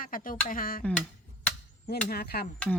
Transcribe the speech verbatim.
กระตุกไปหาเงินหาคำ